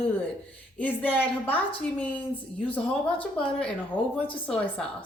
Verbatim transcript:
good is that hibachi means use a whole bunch of butter and a whole bunch of soy sauce.